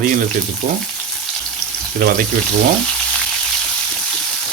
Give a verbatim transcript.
அதையும் இதில் சேர்த்துப்போம். இதை வதக்கி விட்டுருவோம்.